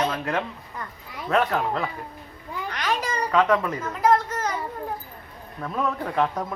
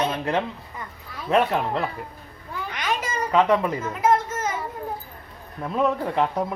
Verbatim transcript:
മംഗലം വിളക്കാണ് വിളക്ക് കാട്ടാമ്പള്ളി നമ്മളെ വിളക്കല്ല കാട്ടാമ്പള്ളി